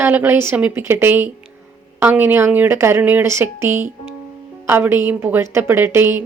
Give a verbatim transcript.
ആളുകളെ ശമിപ്പിക്കട്ടെ. അങ്ങനെ അങ്ങയുടെ കരുണയുടെ ശക്തി അവിടെയും പുകഴ്ത്തപ്പെടട്ടെ.